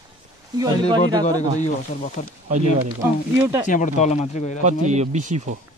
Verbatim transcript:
यो अहिले गरेको यो असर भर्खर अहिले गरेको एउटा यहाँबाट तल मात्रै गइरहेको कति यो बिसिफ हो